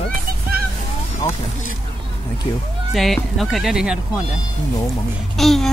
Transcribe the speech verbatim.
Okay. Thank you. Say, okay, Daddy had a corner. No, Mommy.